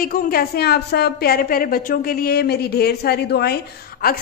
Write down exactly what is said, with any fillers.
कैसे हैं आप सब प्यारे प्यारे बच्चों के लिए मेरी ढेर सारी दुआएं।